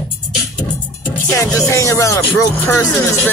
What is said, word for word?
You can't just hang around a broke person and spend